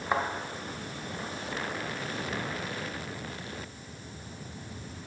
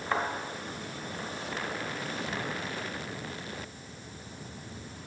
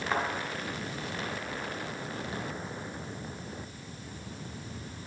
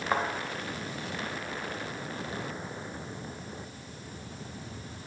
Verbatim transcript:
(no speech)